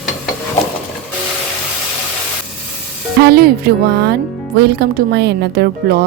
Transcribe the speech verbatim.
Hello everyone, welcome to my another blog.